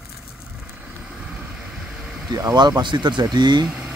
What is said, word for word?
Di awal pasti terjadi